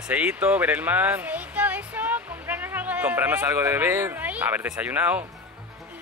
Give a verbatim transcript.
Paseíto, ver el mar. Paseíto, eso, comprarnos algo de comprarnos beber. Algo de beber, haber desayunado.